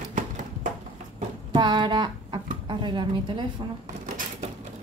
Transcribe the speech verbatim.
para arreglar mi teléfono.